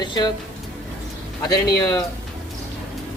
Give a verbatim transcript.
दर्शक आदरणीय